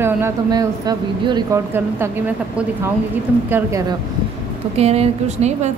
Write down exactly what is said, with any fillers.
ना तो मैं उसका वीडियो रिकॉर्ड कर लूँ ताकि मैं सबको दिखाऊंगी कि तुम कर क्या रहे हो। तो कह रहे हैं कुछ नहीं, बस